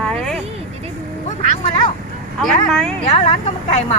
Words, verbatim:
จะได้ดูก็พังมาแล้วเอามันไหมเดี๋ยวร้านข้าวมันไก่หมา